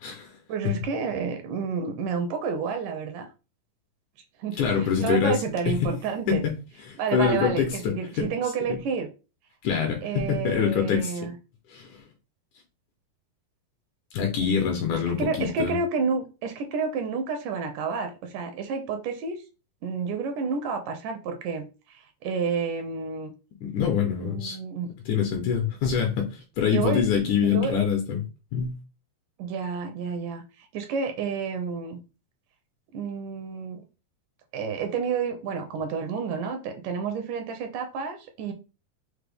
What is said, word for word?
Pues es que mm, me da un poco igual, la verdad. Claro, pero si No me parece tuvieras... tan importante. Vale, Pero en el vale, vale. Que si, contexto, si tengo que sí, elegir, claro, en el contexto. eh, Aquí es razonarlo que un creo, es que poquito. creo que nu- es que creo que nunca se van a acabar. O sea, esa hipótesis mm, yo creo que nunca va a pasar porque em, No, bueno, es- mm, tiene sentido. O sea, pero hay yo, hipótesis aquí bien yo raras también. ya, ya, ya. Yo es que em, mm, eh, he tenido, di- bueno, como todo el mundo, ¿no? Te- tenemos diferentes etapas